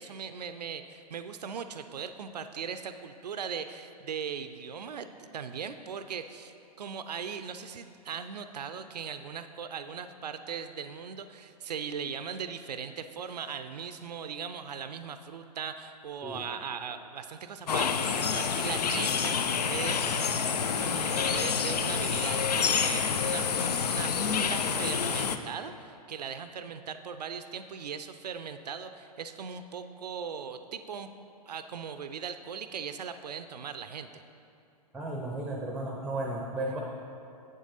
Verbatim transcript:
Eso me, me, me, me gusta mucho, el poder compartir esta cultura de, de idioma también, porque como ahí, no sé si has notado que en algunas, algunas partes del mundo se le llaman de diferente forma al mismo, digamos, a la misma fruta o a, a, a bastante cosas. Para la misma que la dejan fermentar por varios tiempos, y eso fermentado es como un poco tipo uh, como bebida alcohólica, y esa la pueden tomar la gente. Ah, imagínate, hermano. No, bueno, bueno.